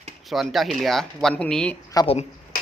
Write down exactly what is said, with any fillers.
ส่วนเจ้าที่เหลือวันพรุ่งนี้ครับผม